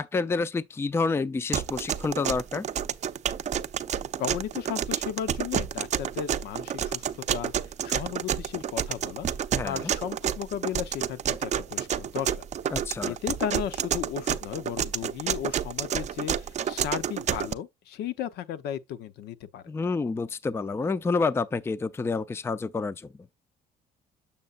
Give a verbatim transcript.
ডাক্তারদের আসলে কি ধরনের বিশেষ প্রশিক্ষণটা দরকার? সমন্বিত স্বাস্থ্য সেবার জন্য ডাক্তারদের মানসিক সুস্থতা, সহানুভূতিশীল কথা বলা হ্যাঁ। আর সংকট মোকাবিলা শেখার কিন্তু একটা প্রশিক্ষণ দরকার। আচ্ছা। এতে তারা শুধু ওষুধ নয়, বরং রোগী ও সমাজের যে সার্বিক ভালো সেইটা থাকার দায়িত্ব কিন্তু নিতে পারে। হুম, বুঝতে পারলাম। অনেক ধন্যবাদ আপনাকে এই তথ্য দিয়ে আমাকে সাহায্য করার জন্য।